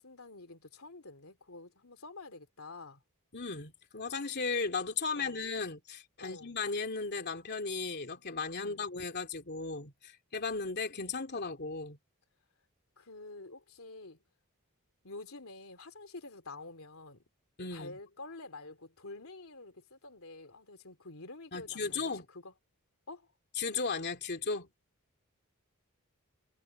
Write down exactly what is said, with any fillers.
쓴다는 얘기는 또 처음 듣네. 그거 한번 써봐야 되겠다. 음, 그 화장실, 나도 어, 처음에는 어, 반신반의 했는데 남편이 이렇게 많이 음. 한다고 해가지고 해봤는데 괜찮더라고. 그, 혹시 요즘에 화장실에서 나오면 음, 발걸레 말고 돌멩이로 이렇게 쓰던데, 아, 내가 지금 그 이름이 아, 기억이 안 나는데, 혹시 규조? 그거, 어? 규조 아니야, 규조?